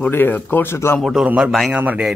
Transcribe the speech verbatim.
போட்டு கோட் ஷூட்லாம் போட்டு ஒரு மாதிரி பயங்கரமாக ரெடி ஆகிட்டு